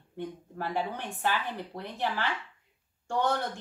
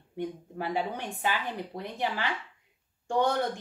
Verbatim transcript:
mandar un mensaje, me pueden llamar todos los días.